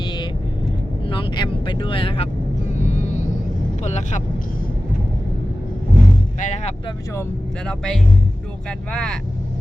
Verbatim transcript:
น้องแอมไปด้วยนะครับผลละครับไปนะครับท่านผู้ชมเดี๋ยวเราไปดูกันว่า